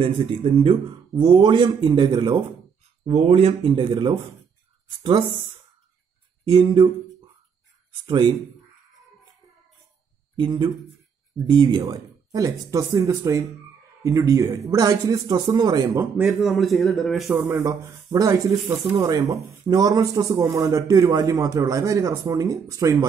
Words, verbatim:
density then into volume integral of volume integral of stress into strain into dV ആവാൻ അല്ലേ stress into strain into D ആയി. ഇവിടെ actually stress എന്ന് പറയുമ്പോൾ നേരത്തെ നമ്മൾ ചെയ്ത ഡെറിവേഷൻ ഓർമ്മയുണ്ടോ? ഇവിടെ ആക്ച്വലി സ്ട്രെസ് എന്ന് പറയുമ്പോൾ നോർമൽ സ്ട്രെസ് കോമ്പോണന്റ് ഒറ്റ ഒരു വാല്യൂ മാത്രമേ ഉള്ളൂ, അതിന് കറസ്പോണ്ടിങ് സ്ട്രെയിൻ